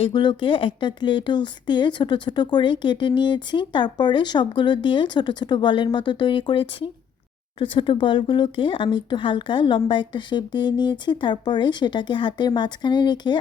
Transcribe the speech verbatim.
এগুলোকে একটা clay tools দিয়ে ছোট ছোট করে কেটে নিয়েছি। তারপরে সবগুলো দিয়ে ছোট ছোট বলের মতো তৈরি করেছি। ছোট ছোট বলগুলোকে আমি একটু হালকা লম্বা একটা শেপ দিয়ে নিয়েছি। তারপরে সেটাকে হাতের মাঝখানে রেখে